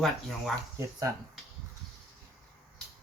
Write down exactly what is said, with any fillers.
วัดอย่างวะเจ็ดสัน